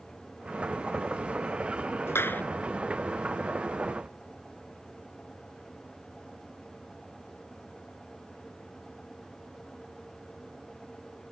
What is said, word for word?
(no speech)